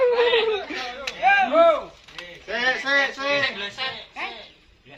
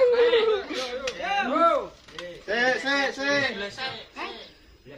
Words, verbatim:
Se, se, se.